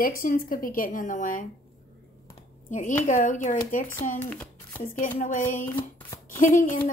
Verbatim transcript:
Addictions could be getting in the way. Your ego, your addiction is getting away, getting in the